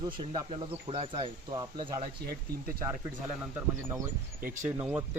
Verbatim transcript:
जो शेंडा आपल्याला जो खुडायचा आहे तो आपल्या झाडाची हेड तीन ते चार फीट झाल्यानंतर म्हणजे नव्वद एकशे नव्वद ते